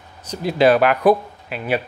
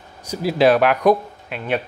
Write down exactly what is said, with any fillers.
Speeder ba khúc hàng Nhật.